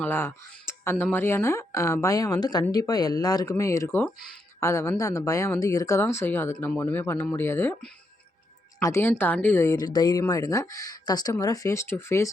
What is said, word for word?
அந்த மாதிரியான பயம் வந்து கண்டிப்பாக எல்லாருக்குமே இருக்கும். அதை வந்து அந்த பயம் வந்து இருக்க தான் செய்யும். அதுக்கு நம்ம ஒன்றுமே பண்ண முடியாது. அதையும் தாண்டி தைரியமாக எடுங்க. கஸ்டமரை ஃபேஸ் டு ஃபேஸ்